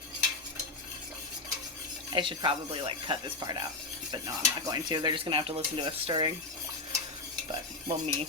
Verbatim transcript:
I should probably like cut this part out, but no, I'm not going to. They're just gonna have to listen to us stirring. But, well, me.